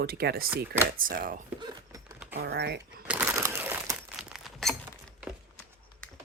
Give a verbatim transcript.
to get a secret, so all right.